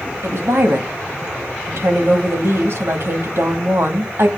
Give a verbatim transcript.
It was Byron. Turning over the leaves till I came to Don Juan, I